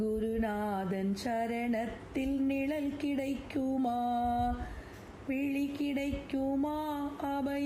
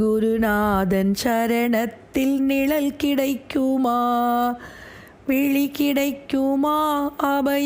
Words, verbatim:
குருநாதன் சரணத்தில் நிழல் கிடைக்குமா, விழி கிடைக்குமா, அபய